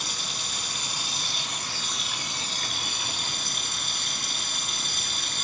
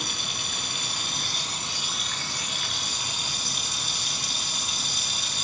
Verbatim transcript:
(no speech)